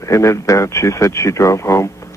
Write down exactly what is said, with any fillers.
In advance, she said she drove home.